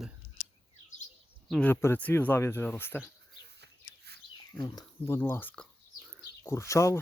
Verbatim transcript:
Він вже перецвів, зав'язь вже росте. От, будь ласка. Курчав